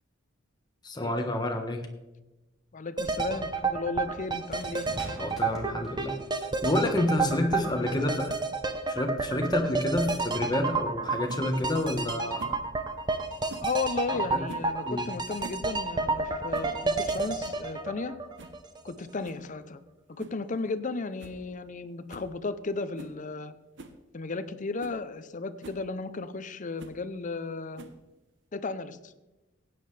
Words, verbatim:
السلام عليكم يا عمر، عامل ايه؟ وعليكم السلام، الحمد لله والله بخير. انت عامل ايه؟ اه تمام الحمد لله. بقول لك انت شاركت في قبل كده في شاركت شاركت قبل كده في تدريبات او حاجات شبه كده ولا اه والله يعني انا كنت مم. مهتم جدا. انا في كمبيوتر ساينس تانية. كنت في تانية ساعتها. فكنت مهتم جدا يعني يعني متخبطات كده في ال- في مجالات كتيرة. استبدت كده ان انا ممكن اخش مجال داتا اناليست.